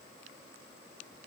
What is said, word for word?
(no speech)